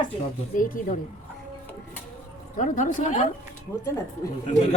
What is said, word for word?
দেখি ধরে ধরো ধরো সময় ধরো হচ্ছে না।